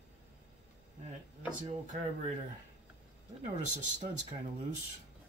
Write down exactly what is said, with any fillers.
Alright, that's the old carburetor. I noticed the stud's kind of loose.